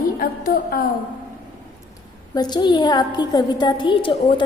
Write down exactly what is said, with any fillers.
अब तो आओ। बच्चों, यह आपकी कविता थी जो ओ